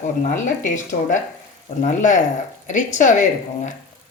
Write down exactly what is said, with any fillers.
ஒரு நல்ல டேஸ்ட்டோட ஒரு நல்ல ரிச்சாகவே இருக்குங்க.